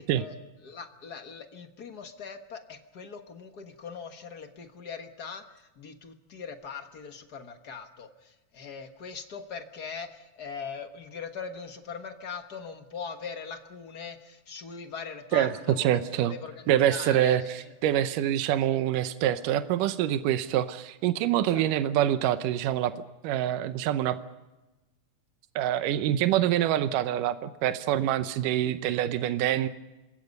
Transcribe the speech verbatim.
Sì. la- la- la- il primo step è quello comunque di conoscere le peculiarità di tutti i reparti del supermercato. Eh, questo perché eh, il direttore di un supermercato non può avere lacune sui vari reparti, Certo, per cui si deve certo, deve organizzare. essere, deve essere, diciamo, un esperto. E a proposito di questo, in che modo viene valutata, diciamo, la, eh, diciamo una, eh, in che modo viene valutata la performance dei, del dipendente?